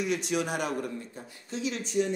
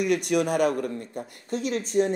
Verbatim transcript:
지원하라고 그럽니까? 그 길을 지원해